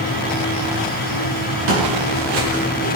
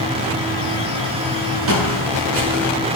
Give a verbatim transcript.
(no speech)